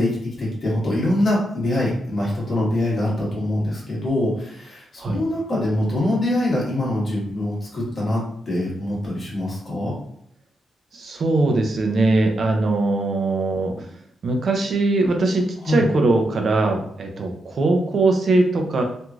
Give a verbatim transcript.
生きてきてきて、本当いろんな出会い、まあ、人との出会いがあったと思うんですけど、その中でもどの出会いが今の自分を作ったなって思ったりしますか？そうですね。あの、昔、私ちっちゃいはい。頃から、えっと、高校生とか